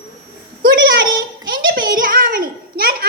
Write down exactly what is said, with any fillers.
കൂട്ടുകാരെ, എൻ്റെ പേര് ആവണി. ഞാൻ